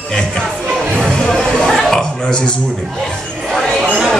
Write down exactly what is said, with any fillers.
Ehkä. Ah, mä olisin suuni.